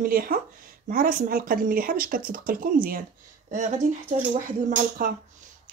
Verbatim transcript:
مليحه مع راس معلقه د المليحه باش كتصدق لكم مزيان. آه غادي نحتاجوا واحد المعلقه